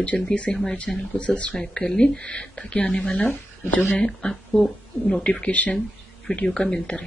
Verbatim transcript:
जल्दी से हमारे चैनल को सब्सक्राइब कर लें ताकि आने वाला जो है आपको नोटिफिकेशन वीडियो का मिलता रहे।